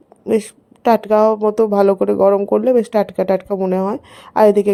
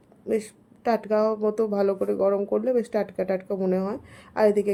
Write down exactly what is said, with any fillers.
বেশ টাটকা মতো ভালো করে গরম করলে বেশ টাটকা টাটকা মনে হয়। আর এদিকে